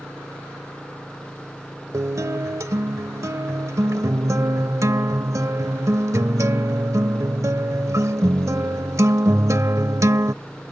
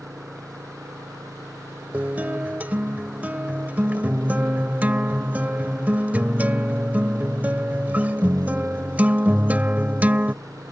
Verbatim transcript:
(no speech)